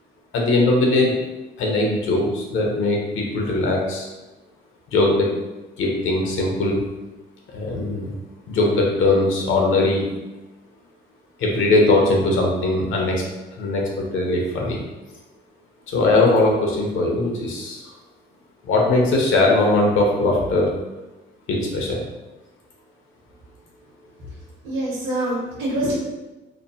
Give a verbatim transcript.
At the end of the day, I like jokes that make people relax, joke that keep things simple, and joke that turns ordinary everyday thoughts into something unex- unexpectedly funny. So I have a follow-up question for you, which is, what makes a shared moment of laughter feel special? Yes, um, it was